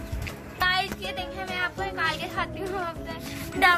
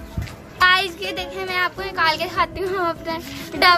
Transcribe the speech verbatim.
guys ये देखिए मैं आपको निकाल के खाती हूँ अपना